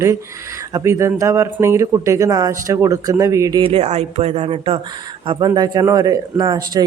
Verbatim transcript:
അപ്പോൾ ഇതെന്താ പറഞ്ഞിട്ടുണ്ടെങ്കിൽ കുട്ടിക്ക് നാശ്ത കൊടുക്കുന്ന വീഡിയോയിൽ ആയിപ്പോയതാണ് കേട്ടോ. അപ്പോൾ എന്താക്കാണ് ഒരു നാശ്ത